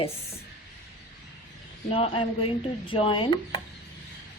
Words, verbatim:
Yes. Now I am going to join